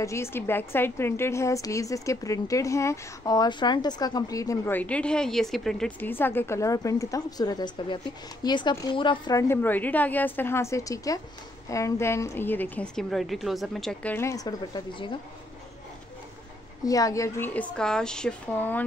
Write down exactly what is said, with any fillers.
जी इसकी back side printed है, sleeves इसके प्रिंटेड हैं और फ्रंट इसका कंप्लीट एम्ब्रॉयडर्ड है। ये इसकी प्रिंटेड स्लीव्स आ गए। कलर और प्रिंट कितना खूबसूरत है इसका भी आपकी। ये इसका पूरा फ्रंट एम्ब्रॉयडर्ड आ गया इस तरह से, ठीक है। एंड देन ये देखें इसकी एम्ब्रॉयडरी क्लोजअप में चेक कर लें। इसका दुपट्टा दीजिएगा। ये आ गया जी इसका शिफॉन